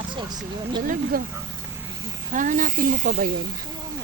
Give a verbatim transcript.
Sexy yun. Talaga. Hahanapin mo pa ba yun?